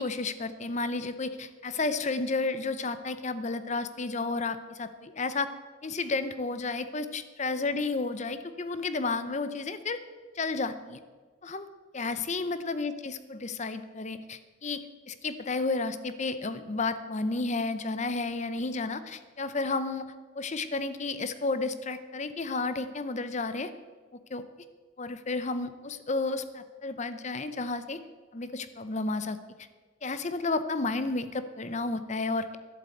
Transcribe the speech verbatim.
कोशिश करते हैं। मान लीजिए कोई ऐसा स्ट्रेंजर जो चाहता है कि आप गलत रास्ते जाओ और आपके साथ कोई ऐसा इंसिडेंट हो जाए, कुछ ट्रेजेडी हो जाए, क्योंकि वो उनके दिमाग में वो चीज़ें फिर चल जाती हैं। तो हम कैसे मतलब ये चीज़ को डिसाइड करें कि इसके बताए हुए रास्ते पे अ, बात माननी है, जाना है या नहीं जाना? या फिर हम कोशिश करें कि इसको डिस्ट्रैक्ट करें कि हाँ ठीक है, हम उधर जा रहे हैं, ओके, ओके, और फिर हम उस अ, उस पैथ पर बच जाएँ जहाँ से हमें कुछ प्रॉब्लम आ सकती है। कैसे मतलब अपना माइंड मेकअप करना होता है और